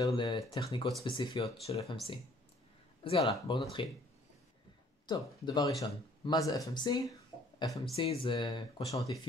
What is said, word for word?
לטכניקות ספציפיות של אף אם סי. אז יאללה, בואו נתחיל. טוב, דבר ראשון, מה זה אף אם סי? אף אם סי זה, כמו שאמרתי,